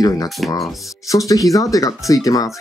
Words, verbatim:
ようになってます。そして膝当てがついてます。